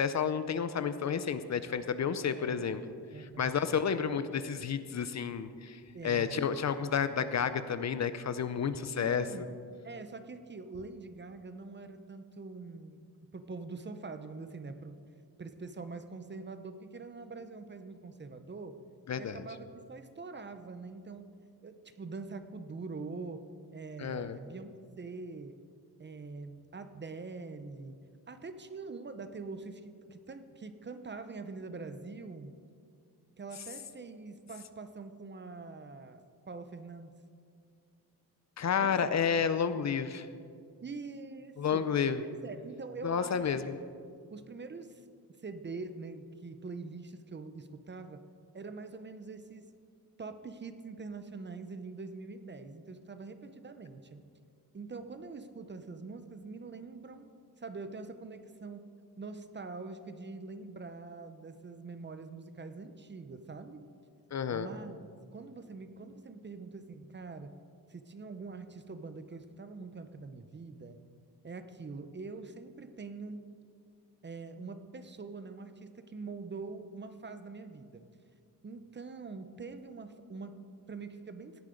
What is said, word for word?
essa ela não tem lançamentos tão recentes, né? Diferente da Beyoncé, por exemplo. Mas, nossa, eu lembro muito desses hits, assim. É, tinha, tinha alguns da, da Gaga também, né? Que faziam muito sucesso. É, só que aqui, o Lady Gaga não era tanto pro povo do sofá, digamos assim, né? Pro, pra esse pessoal mais conservador. Porque, querendo ou não, o Brasil é um país muito conservador. Verdade. E acabava que só estourava, né? Então, tipo, Dança Kuduro, é, é. Beyoncé, é, Adele... Até tinha uma da Taylor Swift que, que, que cantava em Avenida Brasil, que ela até fez participação com a Paula Fernandes. Cara, é Long Live. Isso. Long Live. Então, eu Nossa, é mesmo. Os primeiros C Ds, né, que, playlists que eu escutava, era mais ou menos esses top hits internacionais ali em dois mil e dez. Então eu escutava repetidamente. Então, quando eu escuto essas músicas, me lembram, sabe, eu tenho essa conexão nostálgica de lembrar dessas memórias musicais antigas, sabe? Uhum. Mas, quando você, me, quando você me pergunta assim, cara, se tinha algum artista ou banda que eu escutava muito na época da minha vida, é aquilo. Eu sempre tenho é, uma pessoa, né, um artista que moldou uma fase da minha vida. Então, teve uma, uma pra mim que fica bem